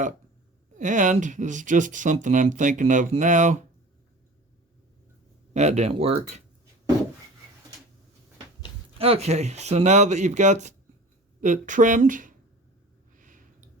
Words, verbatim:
And this is just something I'm thinking of now. That didn't work. Okay, so now that you've got it trimmed,